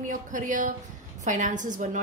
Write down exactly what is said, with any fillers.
your career, finances were not